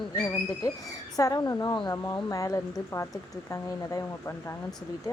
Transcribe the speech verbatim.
வந்துட்டு சரவணனும் அவங்க அம்மாவும் மேலேருந்து பார்த்துக்கிட்டு இருக்காங்க என்ன தான் இவங்க பண்ணுறாங்கன்னு சொல்லிட்டு.